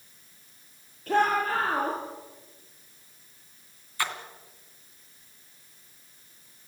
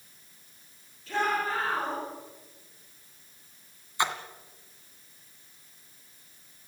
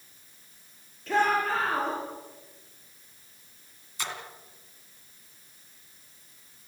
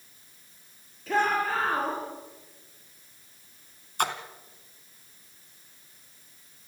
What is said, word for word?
Come out!